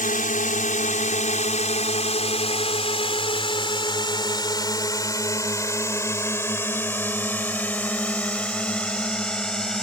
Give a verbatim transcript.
(no speech)